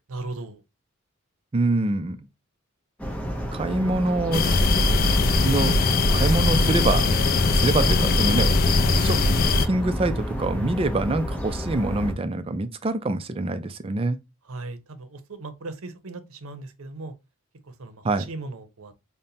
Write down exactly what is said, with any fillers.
なるほど。うーん。買い物の買い物をすればすればというか、そのね、ショッピングサイトとかを見れば、なんか欲しいものみたいなのが見つかるかもしれないですよね。はい、多分おそまあ、これは推測になってしまうんですけども、結構その、まあ、欲はい。しいものをこう